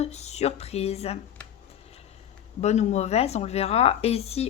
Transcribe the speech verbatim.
surprise. Bonne ou mauvaise, on le verra. Et si